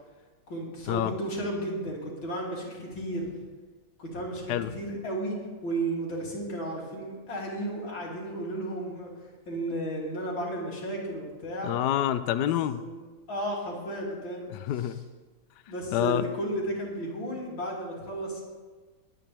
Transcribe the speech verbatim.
كنت اه كنت مشاغب جدا، كنت بعمل مشاكل كتير، كنت بعمل مشاكل حلو. كتير قوي. والمدرسين كانوا عارفين اهلي وقاعدين يقولوا لهم ان ان انا بعمل مشاكل وبتاع. اه انت بس منهم. اه حرفيا كنت بعمل- بس اه كل ده كان بيهون بعد ما تخلص